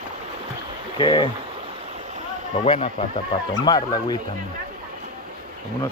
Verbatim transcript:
Que lo buena para, para tomar la agüita, unos